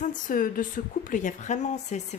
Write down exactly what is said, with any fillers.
De ce, de ce couple, il y a vraiment, c'est